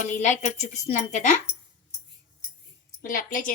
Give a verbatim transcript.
ఇలా ఇక్కడ చూపిస్తున్నాను కదా, ఇలా అప్లై